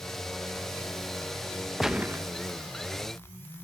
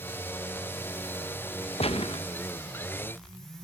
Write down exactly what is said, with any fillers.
(no speech)